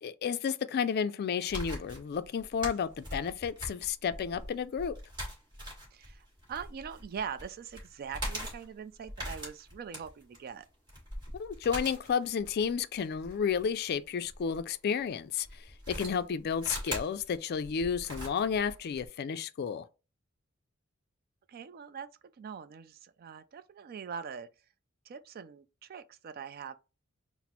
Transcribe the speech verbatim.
I- Is this the kind of information you were looking for about the benefits of stepping up in a group? Uh, you know, yeah, this is exactly the kind of insight that I was really hoping to get. Well, joining clubs and teams can really shape your school experience. It can help you build skills that you'll use long after you finish school. Okay, well, that's good to know. There's uh, definitely a lot of tips and tricks that I have